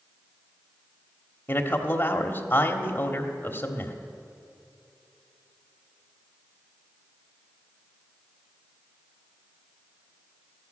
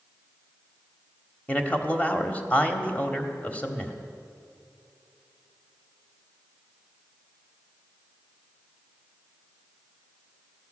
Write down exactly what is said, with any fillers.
In a couple of hours, I am the owner of some net.